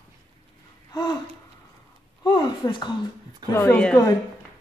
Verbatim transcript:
Oh, oh, it feels cold. It's cold. It feels oh, yeah. good.